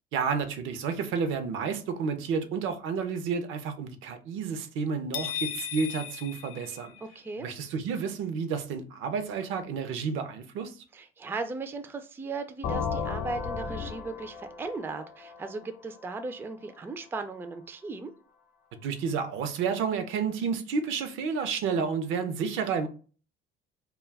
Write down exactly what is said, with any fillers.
Ja, natürlich. Solche Fälle werden meist dokumentiert und auch analysiert, einfach um die K I-Systeme noch gezielter zu verbessern. Okay. Möchtest du hier wissen, wie das den Arbeitsalltag in der Regie beeinflusst? Ja, also mich interessiert, wie das die Arbeit in der Regie wirklich verändert. Also gibt es dadurch irgendwie Anspannungen im Team? Durch diese Auswertung erkennen Teams typische Fehler schneller und werden sicherer im